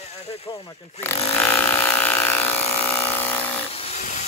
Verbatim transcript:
I hit home, I can see it.